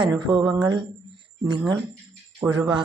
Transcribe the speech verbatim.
അനുഭവങ്ങൾ നിങ്ങൾ ഒഴിവാക്കുക.